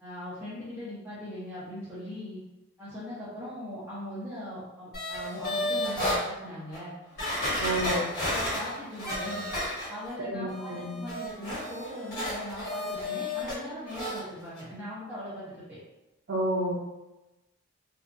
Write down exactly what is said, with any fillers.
அ friend கிட்ட நிப்பாட்டி வைங்க அப்படின்னு சொல்லி நான் சொன்னதுக்கப்புறம், அவங்க வந்து அவ் அவ் அவங்க அவகிட்ட வந்து நிப்பாட்டுனாங்க. அப்போ அவ பார்த்துட்டு இருக்காங்க. அவள நான் பாட்டுக்கு நிப்பாட்டி வைக்கும்போது ரோட்ல வந்து அவள நான் பார்த்துருப்பேன். ஆனா எல்லாரும் நேரா பார்த்துருப்பாங்க. நான் மட்டும் அவள பார்த்துட்டு இருப்பேன். ஓ!